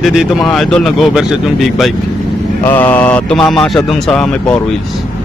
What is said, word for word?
Dito mga idol, nag-overshoot yung big bike. Uh, tumama siya dun sa may four wheels.